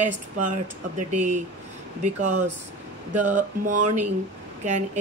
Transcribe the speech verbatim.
best part of the day because the morning can